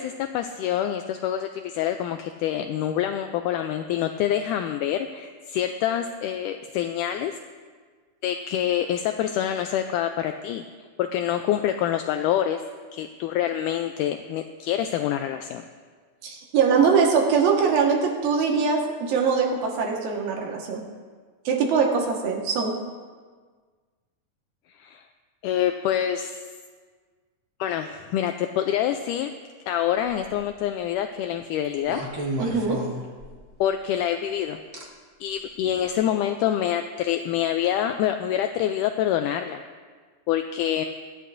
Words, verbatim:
esta pasión y estos fuegos artificiales como que te nublan un poco la mente y no te dejan ver ciertas eh, señales de que esa persona no es adecuada para ti, porque no cumple con los valores que tú realmente quieres en una relación. Y hablando de eso, ¿qué es lo que realmente tú dirías, yo no dejo pasar esto en una relación? ¿Qué tipo de cosas son? Eh, pues, bueno, mira, te podría decir ahora, en este momento de mi vida, que la infidelidad, porque la he vivido. Y, y en ese momento me, atre- me, había, me hubiera atrevido a perdonarla, porque